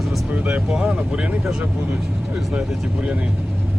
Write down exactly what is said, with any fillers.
Розповідає погано, бур'яни, каже, будуть. Хто знає, ті бур'яни.